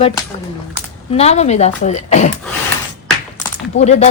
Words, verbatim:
but ना mummy दस बजे पूरे दस